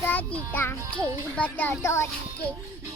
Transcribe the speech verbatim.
Daddy, Daddy, but the dog.